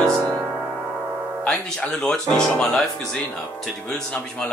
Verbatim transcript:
Eigentlich alle Leute, die ich schon mal live gesehen habe. Teddy Wilson habe ich mal